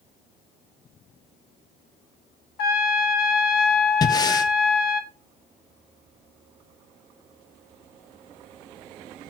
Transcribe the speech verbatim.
(no speech)